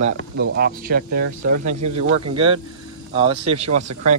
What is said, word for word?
That little ops check there, so everything seems to be working good. Uh, let's see if she wants to crank